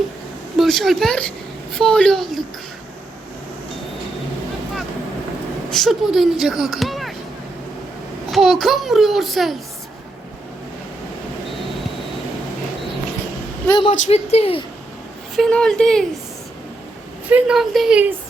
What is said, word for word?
Barış Alper faulü aldık. Şut mu deneyecek Hakan? Hakan vuruyor Sels. Ve maç bitti. Finaldeyiz. Finaldeyiz.